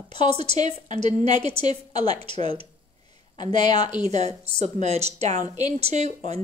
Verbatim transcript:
a positive and a negative electrode, and they are either submerged down into, or in